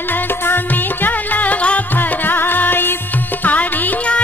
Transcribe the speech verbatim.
सामे जलवा भराई